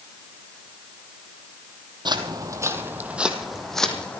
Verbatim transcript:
(no speech)